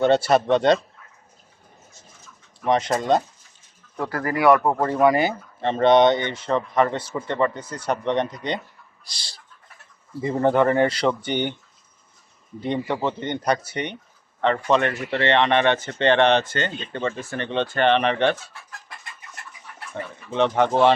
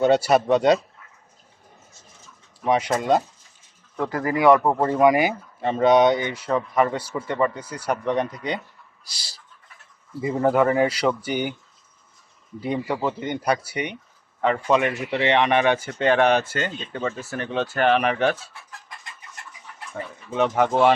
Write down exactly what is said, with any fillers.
করা ছাদ বাজার মাশাআল্লাহ প্রতিদিনই অল্প পরিমাণে আমরা এই সব হারভেস্ট করতে পারতেছি ছাদ বাগান থেকে বিভিন্ন ধরনের সবজি ডিম তো প্রতিদিন থাকছেই আর ফলের ভিতরে আনার আছে পেয়ারা আছে দেখতে পারতেছেন এগুলো হচ্ছে আনার গাছ এগুলো ভাগোয়ান